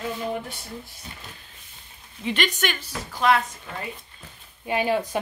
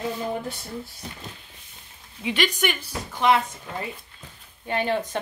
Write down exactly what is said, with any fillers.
I don't know what this is. You did say this is classic, right? Yeah, I know it's something.